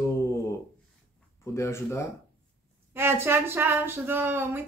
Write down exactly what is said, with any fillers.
eu puder ajudar. É, o Thiago já ajudou muito